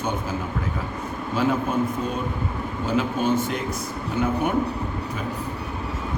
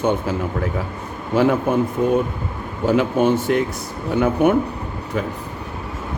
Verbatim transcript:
Solve करना पड़ेगा। One upon four, one upon six, one upon twelve.